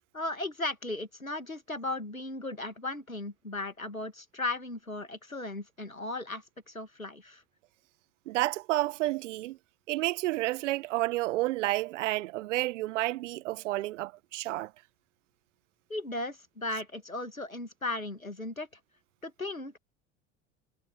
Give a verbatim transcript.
Uh, exactly. It's not just about being good at one thing, but about striving for excellence in all aspects of life. That's a powerful deal. It makes you reflect on your own life and where you might be uh, falling up short. It does, but it's also inspiring, isn't it? To think